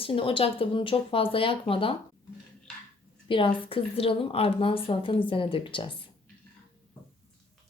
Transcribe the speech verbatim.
Şimdi ocakta bunu çok fazla yakmadan biraz kızdıralım. Ardından salatanın üzerine dökeceğiz.